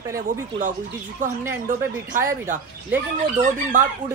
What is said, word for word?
पहले वो भी कूड़ा हुई थी, जिसको हमने अंडों पे बिठाया भी था, लेकिन वो दो दिन बाद उड़